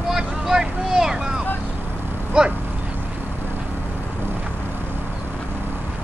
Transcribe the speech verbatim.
Watch the play four. One.